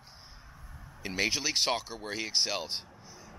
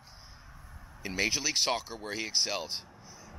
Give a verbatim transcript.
in Major League Soccer where he excelled.